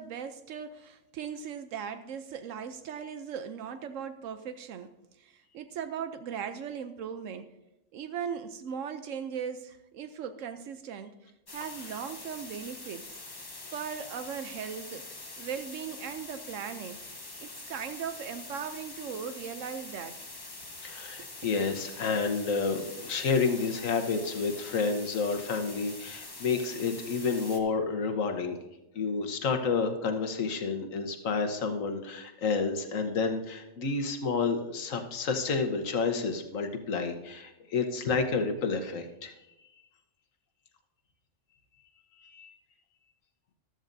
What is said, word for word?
best uh, things is that this lifestyle is uh, not about perfection. It's about gradual improvement. Even small changes, if uh, consistent, have long term benefits for our health, well being, and the planet. It's kind of empowering to realize that. Yes, and uh, sharing these habits with friends or family makes it even more rewarding. You start a conversation, inspire someone else, and then these small sub- sustainable choices multiply. It's like a ripple effect.